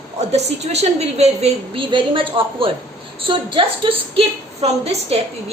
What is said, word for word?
or the situation will be, will be very much awkward. So just to skip from this step,